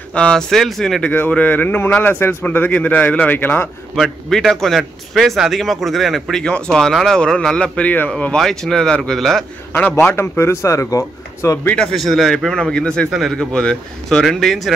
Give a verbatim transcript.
Sales யூனிட்டுக்கு ஒரு ரெண்டு மூணு நாளில் சேல்ஸ் பண்ணுறதுக்கு இந்த இதில் வைக்கலாம். பட் பீட்டா கொஞ்சம் ஸ்பேஸ் அதிகமாக கொடுக்குறது எனக்கு பிடிக்கும். ஸோ அதனால் ஒரு நல்ல பெரிய வாய் சின்னதாக இருக்கும் இதில், ஆனால் பாட்டம் பெருசாக இருக்கும். ஸோ பீட்டா ஃபிஷ் இதில் எப்பயுமே நமக்கு இந்த சைஸ் தான் இருக்க போகுது. ஸோ ரெண்டு இன்ச்